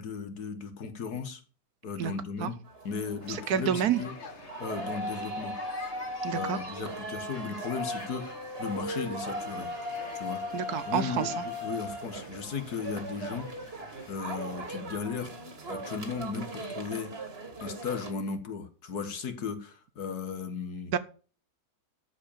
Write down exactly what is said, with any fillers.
de de de concurrence, heu, dans le domaine, D'accord. mais le C'est quel problème c'est que, domaine? heu, dans le développement, heu, D'accord. des applications, mais le problème c'est que le marché il est saturé, tu vois? D'accord, en Même France, hein? oui, en France. Je sais qu'il y a des gens, heu, qui galèrent actuellement même pour trouver un stage ou un emploi, tu vois? Je sais que, hem